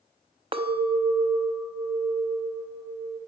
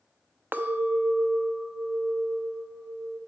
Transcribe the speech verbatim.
(no speech)